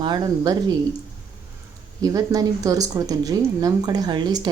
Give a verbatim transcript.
ಮಾಡೋಣ ಬರ್ರಿ. ಇವತ್ತು ನಾನು ನಿಮ್ಗೆ ತೋರಿಸ್ಕೊಡ್ತೀನಿ ರೀ ನಮ್ಮ ಕಡೆ ಹಳ್ಳಿ ಸ್ಟೈಲ್